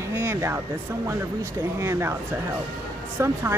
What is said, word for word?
hand out, that someone to reach their hand out to help. Sometimes